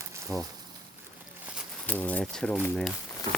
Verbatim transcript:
더 어, 애처롭네요.